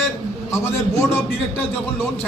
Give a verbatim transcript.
আমাদের board of director যখন loan